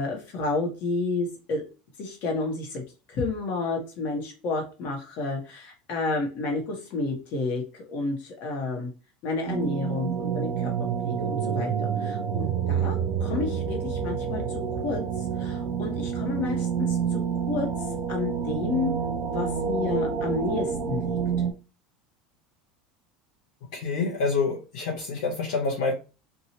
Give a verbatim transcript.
Äh, Frau, die s äh, sich gerne um sich selbst kümmert, meinen Sport mache, ähm, meine Kosmetik und, ähm, meine Ernährung und meine Körperpflege und so weiter. Und da komme ich wirklich manchmal zu kurz und ich komme meistens zu kurz an dem, was mir am nächsten liegt. Okay, also ich habe es nicht ganz verstanden, was meinst